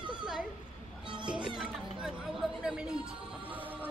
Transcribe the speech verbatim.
Slow. I don't want to manage.